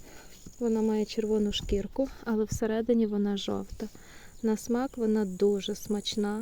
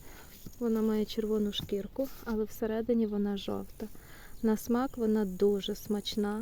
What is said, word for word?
Вона має червону шкірку, але всередині вона жовта. На смак вона дуже смачна.